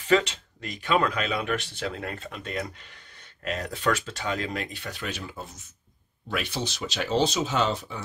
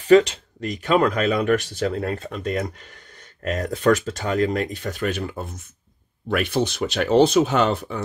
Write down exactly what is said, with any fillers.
foot, the Cameron Highlanders, the seventy-ninth, and then uh, the first Battalion, ninety-fifth Regiment of Rifles, which I also have.